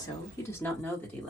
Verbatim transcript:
So he does not know that he loves